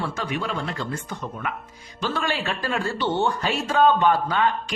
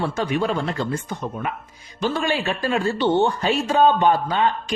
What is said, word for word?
ಅಂತ ವಿವರವನ್ನ ಗಮನಿಸ್ತಾ ಹೋಗೋಣ. ಬಂಧುಗಳೇ, ಈ ಘಟನೆ ನಡೆದಿದ್ದು ಹೈದರಾಬಾದ್ನ